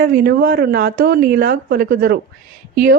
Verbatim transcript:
వినువారు నాతో నీలాగు పలుకుదురు. యోబు